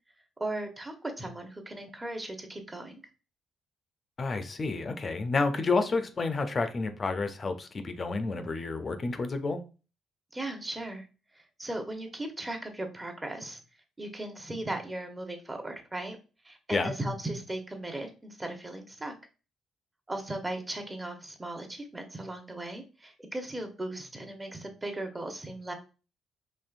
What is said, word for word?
or talk with someone who can encourage you to keep going. I see. Okay. Now, could you also explain how tracking your progress helps keep you going whenever you're working towards a goal? Yeah, sure. So when you keep track of your progress, you can see that you're moving forward, right? And Yeah. this helps you stay committed instead of feeling stuck. Also, by checking off small achievements along the way, it gives you a boost and it makes the bigger goals seem less.